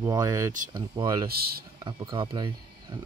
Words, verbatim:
wired and wireless Apple CarPlay and